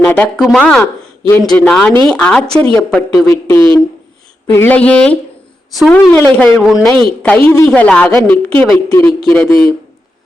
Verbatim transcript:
நடக்குமா என்று நானே ஆச்சரியப்பட்டு விட்டேன். பிள்ளையே, சூழ்நிலைகள் உன்னை கைதிகளாக நிற்க வைத்திருக்கிறது.